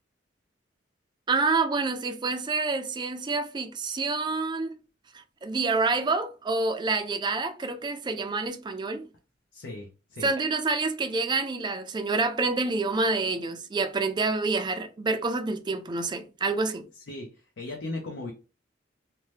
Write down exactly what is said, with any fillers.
Ah, bueno, si fuese de ciencia ficción, The Arrival o La Llegada, creo que se llama en español. Sí, Son sí. de unos aliens que llegan y la señora aprende el idioma de ellos y aprende a viajar, ver cosas del tiempo, no sé, algo así. Sí, ella tiene como